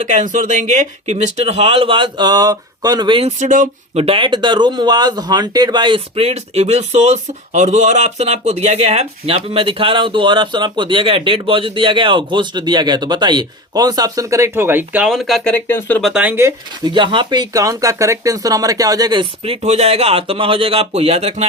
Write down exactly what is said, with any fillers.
का आंसर देंगे कि mister hall was convinced that the room was haunted bye spirits, evil souls. और दो और ऑप्शन आपको दिया गया है, यहाँ पे मैं दिखा रहा हूं, दो और ऑप्शन आपको दिया गया है, डेड बॉडी दिया गया और घोस्ट दिया गया। तो बताइए कौन सा ऑप्शन करेक्ट होगा? इक्यावन का करेक्ट आंसर बताएंगे। तो यहाँ पे इक्यावन का करेक्ट आंसर हमारा क्या हो जाएगा? स्पिरिट हो जाएगा, आत्मा हो जाएगा, आपको याद रखना।